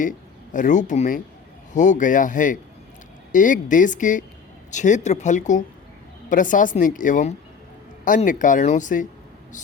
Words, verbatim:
रूप में हो गया है। एक देश के क्षेत्रफल को प्रशासनिक एवं अन्य कारणों से